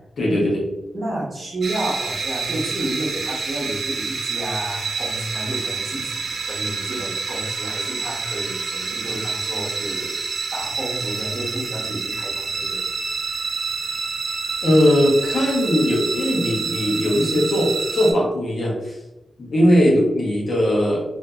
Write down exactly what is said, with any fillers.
对对对对。那需要好像就自营业者，他需要有自己一家公司，他就可能自己的名字的公司，还是他可以纯粹就当做是打工族的，就不需要自己去开公司的。呃，看有，因为你你有一些做做法不一样，因为你的。